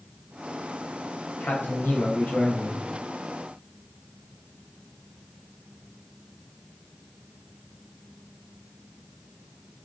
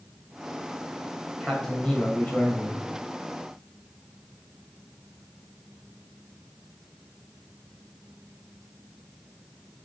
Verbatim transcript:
Captain Nemo rejoined me.